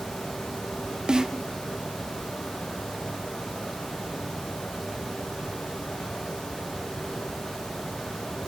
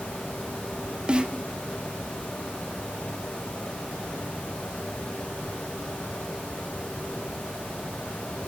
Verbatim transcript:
(no speech)